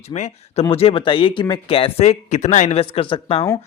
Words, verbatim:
में, तो मुझे बताइए कि मैं कैसे कितना इन्वेस्ट कर सकता हूं